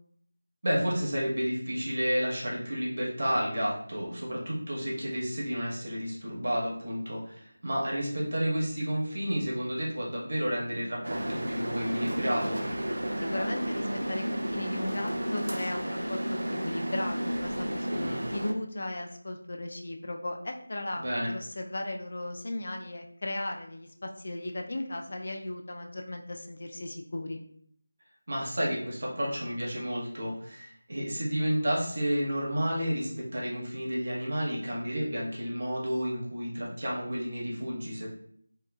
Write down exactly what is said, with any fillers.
Beh, forse sarebbe difficile lasciare più libertà al gatto, soprattutto se chiedesse di non essere disturbato, appunto. Ma rispettare questi confini, secondo te, può davvero rendere il rapporto più equilibrato? Sicuramente rispettare i confini di un gatto crea un rapporto più equilibrato, basato su Mhm. fiducia e ascolto reciproco e tra l'altro Bene. osservare i loro segnali e creare degli spazi dedicati in casa li aiuta maggiormente a sentirsi sicuri. Ma sai che questo approccio mi piace molto e se diventasse normale rispettare i confini degli animali, cambierebbe anche il modo in cui trattiamo quelli nei rifugi,